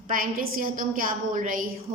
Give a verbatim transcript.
पैंट्रिस यह तुम क्या बोल रही हो?